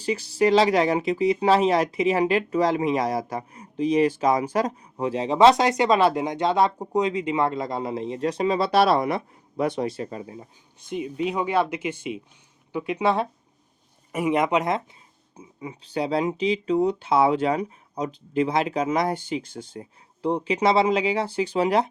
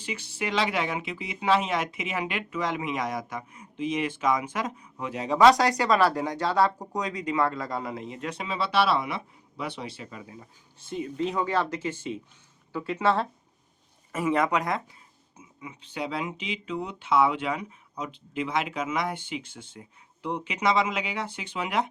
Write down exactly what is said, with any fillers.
Six से लग जाएगा क्योंकि इतना ही आया, थ्री हंड्रेड ट्वेल्व ही आया था, तो ये इसका आंसर हो जाएगा। बस ऐसे बना देना, ज़्यादा आपको कोई भी दिमाग लगाना नहीं है, जैसे मैं बता रहा हूँ ना बस वैसे कर देना। सी बी हो गया। आप देखिए सी तो कितना है, यहाँ पर है सेवेंटी टू थाउजेंड और डिवाइड करना है सिक्स से, तो कितना बार में लगेगा, सिक्स वन जा